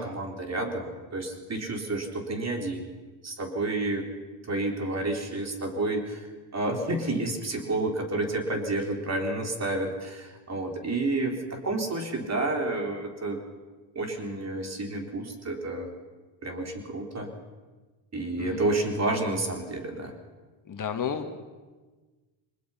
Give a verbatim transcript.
команда рядом, то есть ты чувствуешь, что ты не один, с тобой твои товарищи, с тобой а, есть психолог, который тебя поддержит, правильно наставит. Вот. И в таком случае, да, э, это очень э, сильный буст, это прям очень круто. И это Мгм. очень важно на самом деле, да. Да, ну